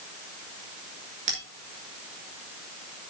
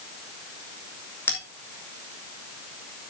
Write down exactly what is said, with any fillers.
(no speech)